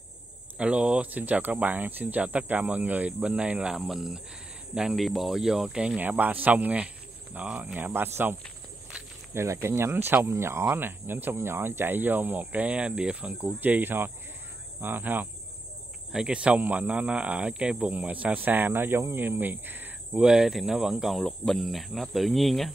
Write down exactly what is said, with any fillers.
Alo, xin chào các bạn, xin chào tất cả mọi người. Bên đây là mình đang đi bộ vô cái ngã ba sông nha. Đó, ngã ba sông. Đây là cái nhánh sông nhỏ nè, nhánh sông nhỏ chạy vô một cái địa phận Củ Chi thôi. Đó, thấy không? Thấy cái sông mà nó nó ở cái vùng mà xa xa, nó giống như miền quê thì nó vẫn còn lục bình nè, nó tự nhiên á.